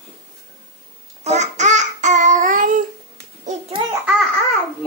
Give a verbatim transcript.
Aan. Ito aan.